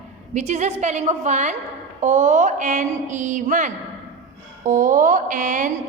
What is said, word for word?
Which is the spelling of one? O N E one. O N